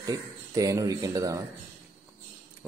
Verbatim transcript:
തേൻ ഒഴിക്കേണ്ടതാണ്.